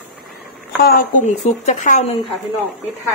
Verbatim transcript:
พอกุ้งสุกจะข้าวนึงค่ะพี่น้องปิดท้าย